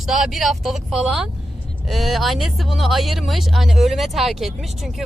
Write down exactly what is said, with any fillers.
Daha bir haftalık falan. Ee, annesi bunu ayırmış, hani ölüme terk etmiş çünkü